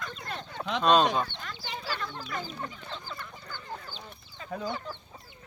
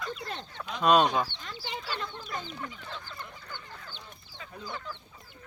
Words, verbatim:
हा का हॅलो